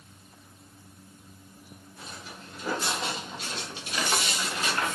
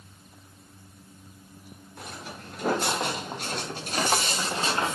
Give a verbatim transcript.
(no speech)